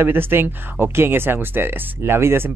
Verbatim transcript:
La vida es ten, o quiénes sean ustedes. La vida es